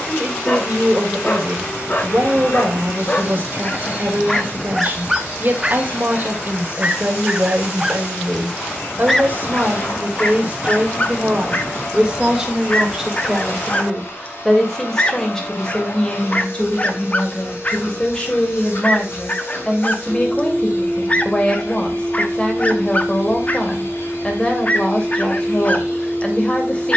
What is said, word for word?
Check the view of the edit. Where the narrative was capture everyone's attention, yet as much of him as though he were in his own room. Always smiling, he gazed straight into her eyes with such an enraptured, careless look, that it seemed strange to be so near him, to look at him like that, to be so sure he admired her, and was to be acquainted with him, away at once, that sang with her for a long time, and then at last dropped her off, and behind the scene